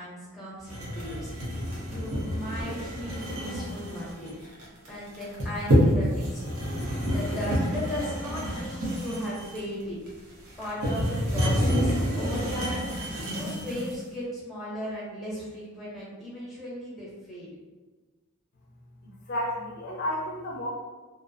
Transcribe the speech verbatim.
comes in waves. You might feel peaceful one day and then angry the next. That, that, that does not mean you have failed it. Part of the process. Over time, those waves get smaller and less frequent, and eventually they fade. Exactly, and I think the more